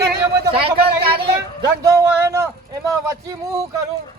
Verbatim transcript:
Cycle ગાડી ધંધો હોય એનો એમાં વચ્ચે હું શું કરું?